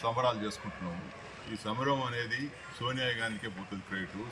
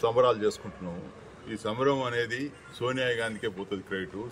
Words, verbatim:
సంబరాలు చేసుకుంటున్నాము. ఈ సమరం అనేది సోనియా గాంధీకే పోతుంది క్రెడిట్.